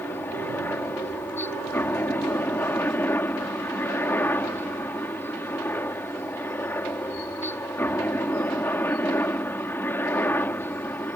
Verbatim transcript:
(no speech)